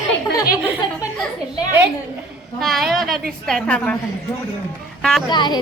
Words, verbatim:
एक काय बघा दिसतंय थांबा हा आहे